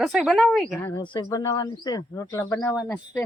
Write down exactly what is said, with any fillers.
રસોઈ બનાવવી કે? હા, રસોઈ બનાવવાની છે, રોટલા બનાવવાના છે.